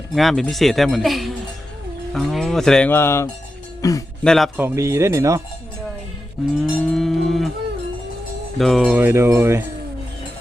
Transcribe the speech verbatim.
งามเป็นพิเศษแท้เหมือนอ๋อแสดงว่า ได้รับของดีได้นี่เนาะโดยอืมโดยโดย